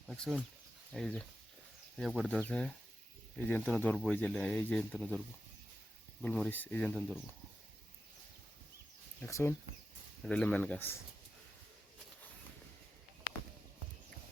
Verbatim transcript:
দেখুন এই যে ইয়ে করে দিতে এই যে এন্তনে ধরবো, এই যে এই যে এন্তনে ধরবো গোলমরিচ, এই যে এন্তনে ধরবো দেখুন এটা হলো মেন গাছ।